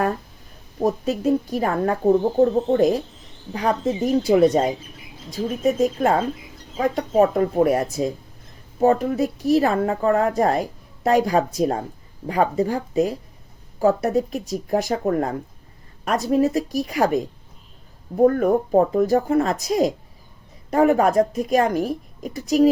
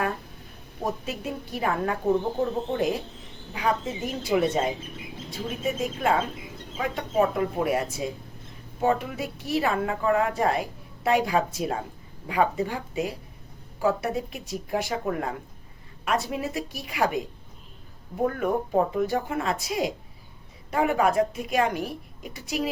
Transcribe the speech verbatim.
প্রত্যেক দিন কী রান্না করব করব করে ভাবতে দিন চলে যায়। ঝুড়িতে দেখলাম কয়েকটা পটল পড়ে আছে। পটল দিয়ে কী রান্না করা যায় তাই ভাবছিলাম। ভাবতে ভাবতে কর্তাদেবকে জিজ্ঞাসা করলাম, আজ মেনুতে কী খাবে? বলল, পটল যখন আছে তাহলে বাজার থেকে আমি একটু চিংড়ি